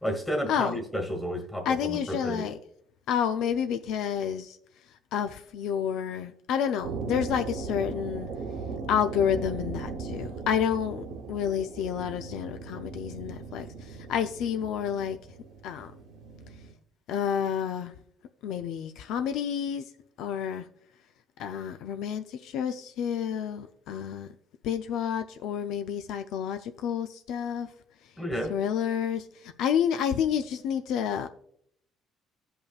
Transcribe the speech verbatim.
Like stand-up comedy Oh, specials always pop I up on think the you should first page. like, oh, maybe because of your, I don't know. There's like a certain algorithm in that too. I don't really see a lot of stand-up comedies in Netflix. I see more like, um, uh, maybe comedies or uh, romantic shows to uh, binge watch, or maybe psychological stuff, Okay. thrillers. I mean, I think you just need to